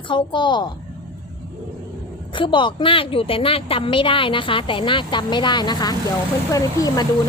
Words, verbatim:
เขาก็คือบอกนาคอยู่แต่นาคจำไม่ได้นะคะแต่นาคจำไม่ได้นะคะเดี๋ยวเพื่อนๆพี่มาดู